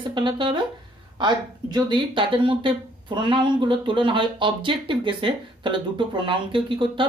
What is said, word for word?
ফেলাতে হবে। আর যদি তাদের মধ্যে প্রোনাউনগুলো তুলনা হয় অবজেক্টিভ কেসে, তাহলে দুটো প্রোনাউনকেও কী করতে হবে